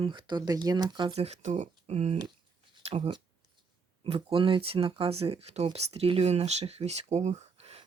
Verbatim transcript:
Хто дає накази, хто виконує ці накази, хто обстрілює наших військових